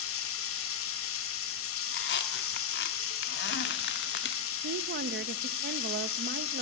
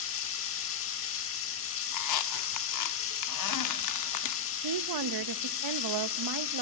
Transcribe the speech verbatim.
He wondered if his envelope might